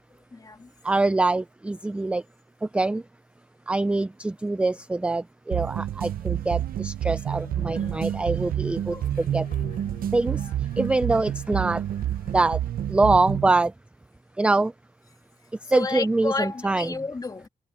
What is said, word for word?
Yeah. our life easily. Like, okay, I need to do this so that you know I, I can get the stress out of my mind. I will be able to forget things, even though it's not that long, but you know, it still give Like me some what do time. you do?